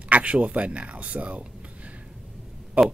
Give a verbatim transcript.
actual fun now. So, oh,